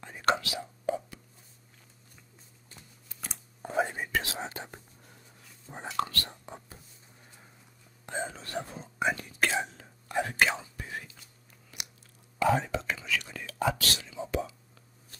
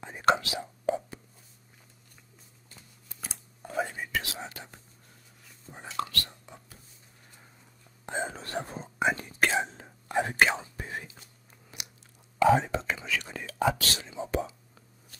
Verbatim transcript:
Allez, comme ça, hop. On va les mettre bien sur la table. Voilà, comme ça, hop. Alors, nous avons un Nidgal avec quarante P V. Ah, les Pokémon, je les connais absolument pas.